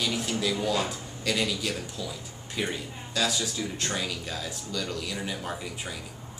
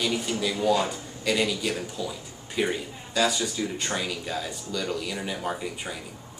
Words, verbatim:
anything they want at any given point, period. That's just due to training, guys, literally, internet marketing training.